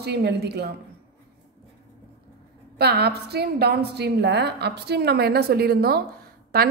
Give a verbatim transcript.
Stream எழுதிக்கலாம். இப்போ upstream down ஸ்ட்ரீமில் upstream நம்ம என்ன சொல்லியிருந்தோம்,